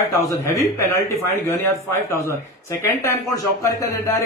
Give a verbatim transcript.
Five thousand heavy penalty fine घेवन यार five thousand. Second time कोण शॉप करता डायरेक्ट